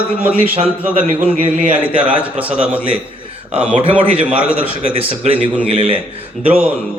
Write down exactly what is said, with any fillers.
मधली शांतता निघून गेली आणि त्या राजप्रसादामधले मोठे मोठे जे मार्गदर्शक आहेत ते सगळे निघून गेलेले आहे. द्रोण